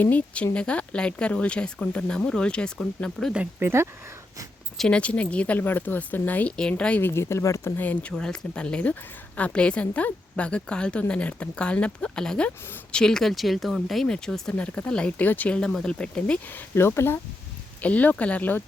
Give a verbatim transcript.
దీన్ని చిన్నగా లైట్గా రోల్ చేసుకుంటున్నాము. రోల్ చేసుకుంటున్నప్పుడు దాని మీద చిన్న చిన్న గీతలు పడుతూ వస్తున్నాయి. ఏంట్రా ఇవి గీతలు పడుతున్నాయి అని చూడాల్సిన పని లేదు. ఆ ప్లేస్ అంతా బాగా కాలుతుందని అర్థం. కాలినప్పుడు అలాగా చీలికలు చీలుతూ ఉంటాయి. మీరు చూస్తున్నారు కదా, లైట్గా చీలడం మొదలుపెట్టింది. లోపల ఎల్లో కలర్లో